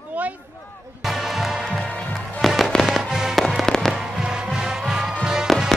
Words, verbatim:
Boys.